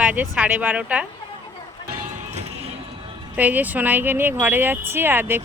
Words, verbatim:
বাজে সাড়ে বারোটা। তো এই যে সোনাইকে নিয়ে ঘরে যাচ্ছি আর দেখ